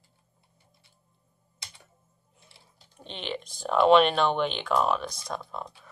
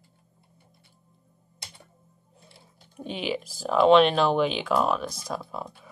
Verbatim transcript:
Yes, I want to know where you got all this stuff from.